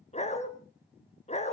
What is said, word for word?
(no speech)